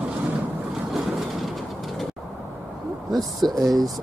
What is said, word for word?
This is